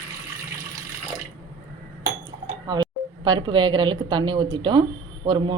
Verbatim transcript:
அவ்வளோ பருப்பு வேகிற அளவுக்கு தண்ணி ஊற்றிட்டோம். ஒரு மூ